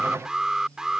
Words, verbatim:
(no speech)